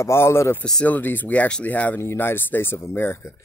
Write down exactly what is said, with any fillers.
of all of the facilities we actually have in the United States of America.